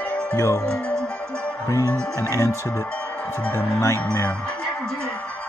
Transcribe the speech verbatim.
Yo, bring an end to the to the nightmare.